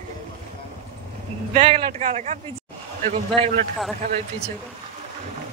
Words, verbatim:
Bag लटका रखा पीछे, देखो बैग लटका रखा भाई पीछे को।